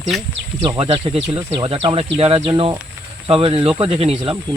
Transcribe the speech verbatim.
কিছু হজা থেকেছিল, সেই হজাটা আমরা ক্লিয়ারের জন্য সব লোকও দেখে নিয়েছিলাম।